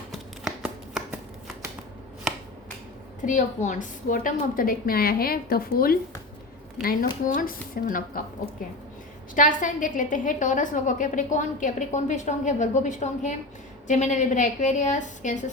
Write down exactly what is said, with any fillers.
Three of wands, bottom of the deck में आया है the fool, nine of wands, seven of cup. Okay, star sign देख लेते हैं। टॉरस, वर्गो, Capricorn. Capricorn भी स्ट्रॉन्ग है, वर्गो भी स्ट्रॉन्ग है। Gemini, Libra, Aquarius, cancer,